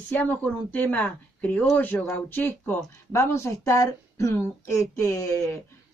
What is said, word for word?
Iniciamos con un tema criollo, gauchesco. Vamos a estar este,